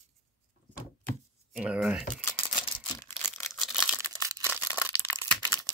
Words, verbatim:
All right.